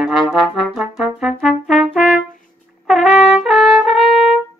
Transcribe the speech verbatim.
(no speech)